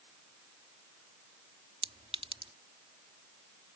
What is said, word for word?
(no speech)